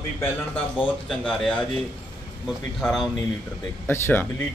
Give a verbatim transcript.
ਵੀ ਪਹਿਲਣ ਦਾ ਬਹੁਤ ਚੰਗਾ ਰਿਹਾ ਜੀ ਵੀ ਅਠਾਰਾਂ ਉੱਨੀ ਲੀਟਰ ਦੇ। ਅੱਛਾ।